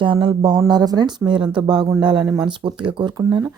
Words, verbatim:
Channel బాగున్నారా friends? మీరంతా బాగుండాలని మనస్ఫూర్తిగా కోరుకుంటున్నాను.